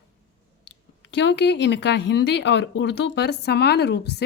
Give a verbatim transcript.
क्योंकि इनका हिंदी और उर्दू पर समान रूप से